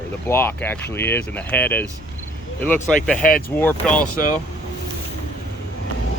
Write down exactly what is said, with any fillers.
The block actually is, and the head is, it looks like the head's warped also.